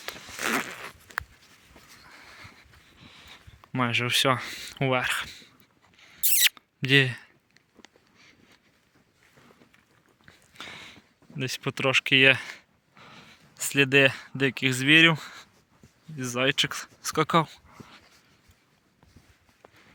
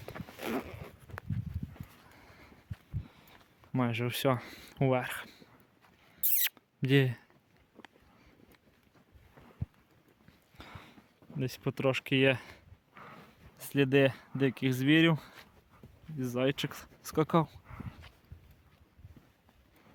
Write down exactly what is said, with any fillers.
Майже все вверх. Є. Десь потрошки є сліди диких звірів. І зайчик скакав.